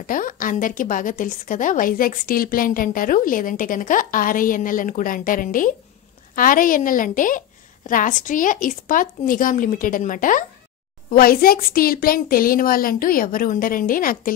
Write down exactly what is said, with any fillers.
అందరికీ బాగా తెలుసు కదా, వైజాగ్ స్టీల్ ప్లాంట్ అంటారు, లేదంటే కనుక ఆర్ఐఎన్ఎల్ అని కూడా అంటారండి. ఆర్ఐఎన్ఎల్ అంటే రాష్ట్రీయ ఇస్పాత్ నిగమ్ లిమిటెడ్ అనమాట. వైజాగ్ స్టీల్ ప్లాంట్ తెలియని వాళ్ళంటూ ఎవరు ఉండరండి నాకు తెలిసి.